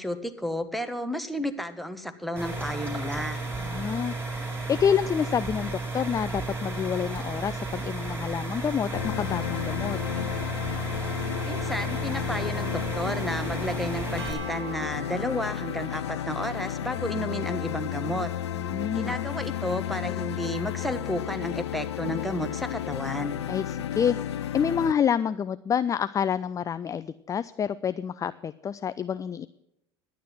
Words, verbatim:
duty ko pero mas limitado ang saklaw ng payo nila. Ah. Eh, kailan sinasabi ng doktor na dapat maghiwalay ng oras sa pag-inom ng halamang gamot at makabagong gamot? Minsan, pinapayo ng doktor na maglagay ng pagitan na dalawa hanggang apat na oras bago inumin ang ibang gamot. Hmm. Ginagawa ito para hindi magsalpukan ang epekto ng gamot sa katawan. Ay, sige. Eh, may mga halamang gamot ba na akala ng marami ay ligtas pero pwede makaapekto sa ibang iniinom?